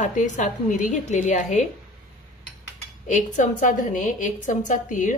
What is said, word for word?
ते सात मिरी घेतलेली आहे, एक चमचा धने, एक चमचा तीळ,